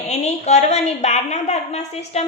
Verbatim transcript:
એની કર્વની બહારના ભાગમાં સિસ્ટમ